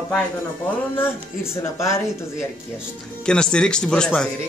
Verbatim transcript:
Πάει τον Απόλλωνα, ήρθε να πάρει το διαρκείας του και να στηρίξει την προσπάθεια.